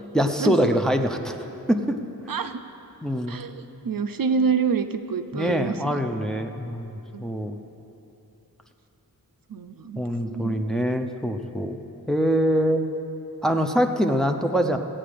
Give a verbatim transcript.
安そうだけど入んなかった。うん、いや不思議な料理結構いっぱいありますね。ね、あるよね。そう。本当にね、そうそう。えー、あのさっきのなんとかじゃん。